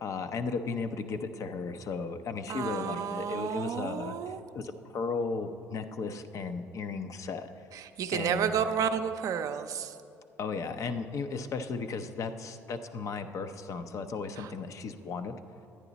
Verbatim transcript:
uh, I ended up being able to give it to her, so, I mean, she really liked it. It wa it was a it was a pearl necklace and earring set, You can never and go wrong with pearls. Oh, yeah, and e especially because that's that's my birthstone, so that's always something that she's wanted.